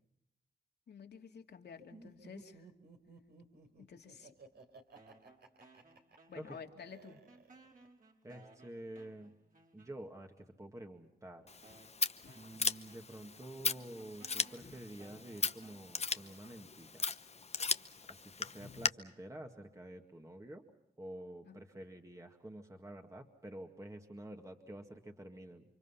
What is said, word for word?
Muy difícil cambiarlo, entonces, entonces sí. Bueno, Ok. a ver, dale tú. Este, yo, a ver, ¿qué te puedo preguntar? Mm, De pronto, ¿tú preferirías vivir como con una mentira, así que sea placentera acerca de tu novio? ¿O preferirías conocer la verdad, pero pues es una verdad que va a hacer que terminen?